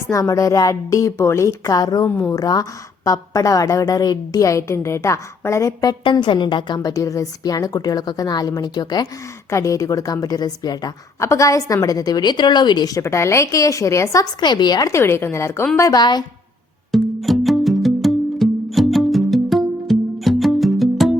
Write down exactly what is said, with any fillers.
നമ്മുടെ ഒരു അടിപൊളി കറുമുറ പപ്പട വട ഇവിടെ റെഡി ആയിട്ടുണ്ട് കേട്ടോ. വളരെ പെട്ടെന്ന് തന്നെ ഉണ്ടാക്കാൻ പറ്റിയൊരു റെസിപ്പിയാണ്. കുട്ടികൾക്കൊക്കെ നാല് മണിക്കൊക്കെ കടിയേറ്റി കൊടുക്കാൻ പറ്റിയ റെസിപ്പി കേട്ടോ. അപ്പോൾ ഗായ്സ്, നമ്മുടെ ഇന്നത്തെ വീഡിയോ ഇത്രയുള്ള. വീഡിയോ ഇഷ്ടപ്പെട്ടാൽ ലൈക്ക് ചെയ്യുക, ഷെയർ ചെയ്യുക, സബ്സ്ക്രൈബ് ചെയ്യുക. അടുത്ത വീഡിയോ കാണുന്ന എല്ലാവർക്കും ബൈ ബൈ.